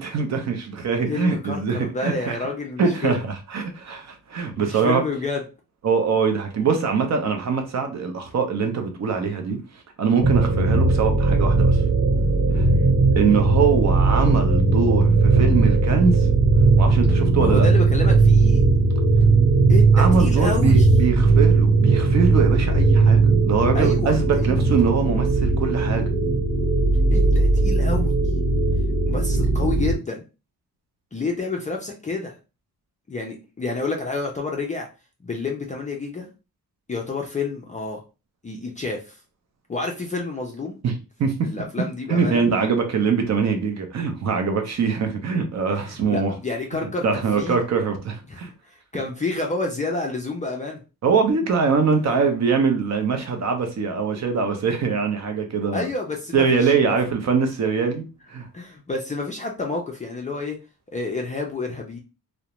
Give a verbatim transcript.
انت مش متخيل كتر ده يا راجل مش فيلم مش فيلم بصراحة بجد. اه اه يضحكني. بص عامة انا محمد سعد الاخطاء اللي انت بتقول عليها دي انا ممكن اغفرها له بسبب حاجة واحدة بس، ان هو عمل دور في فيلم الكنز، معرفش انت شفته ولا هو ده لا، اللي بكلمك فيه، انت عمل تقيل دور قوي. بي- بيغفر له بيغفر له يا باشا اي حاجة، ده راجل ايوه اثبت انت نفسه ان هو ممثل كل حاجة. انت تقيل قوي، ممثل قوي جدا، ليه تعمل في نفسك كده؟ يعني يعني اقول لك على حاجه، يعتبر رجع بالليمبي ثمانية جيجا، يعتبر فيلم اه ي- يتشاف. وعارف في فيلم مظلوم، الافلام دي يعني بامانه. انت عجبك الليمبي ثمانية جيجا وما عجبكش آه، اسمه لا يعني كركر كان بتاع فيه كركر بتاع. كان فيه غباوه زياده عن اللزوم بامانه. هو بيطلع يا مان انت عارف بيعمل مشهد عبثي او مشاهد عبثية يعني حاجة كده ايوه بس ما فيش سريالية، ما عارف في الفن السريالي. بس ما فيش حتى موقف يعني اللي هو ايه، آه، ارهاب وارهابي.